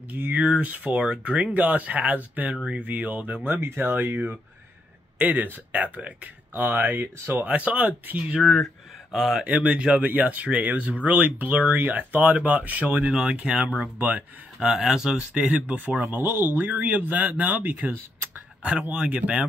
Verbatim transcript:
years for. Gringotts has been revealed, and let me tell you, it is epic. I so I saw a teaser uh, image of it yesterday. It was really blurry. I thought about showing it on camera, but uh, as I've stated before, I'm a little leery of that now because I don't want to get banned